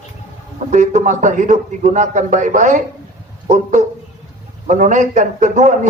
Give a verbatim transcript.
Untuk itu masa hidup digunakan baik-baik untuk menunaikan kedua